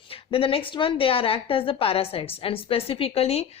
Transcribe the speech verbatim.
Then the next one, they are act as the parasites, and specifically